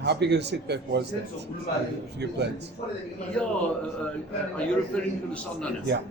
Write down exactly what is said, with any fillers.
Happy to sit back was that? A few plates. Yeah, uh, uh, are you referring to the Sandana? Yeah.